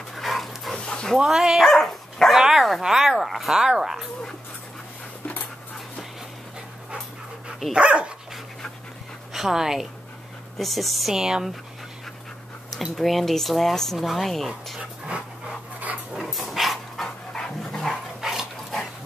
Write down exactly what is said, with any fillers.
What? Hara, hara, hara. Eat. Hi, this is Sam and Brandy's last night.